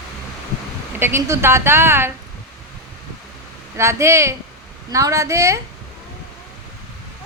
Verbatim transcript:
এটা কিন্তু দাদার। রাধে নাও রাধে।